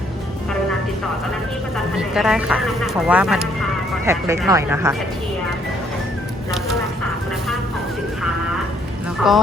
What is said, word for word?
ก็ได้ค่ะเพราะว่ามันแพ็คเล็กหน่อยนะคะแล้วก็